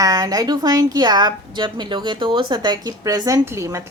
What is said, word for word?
and I do find कि आप जब मिलोगे तो हो सकता है कि प्रेजेंटली मतलब